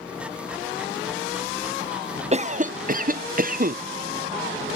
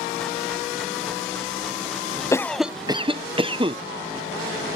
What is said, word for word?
(no speech)